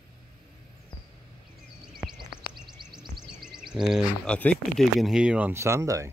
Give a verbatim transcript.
And I think we're digging here on Sunday.